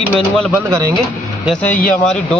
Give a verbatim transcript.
Manual बंद करेंगे। जैसे ये हमारी डोर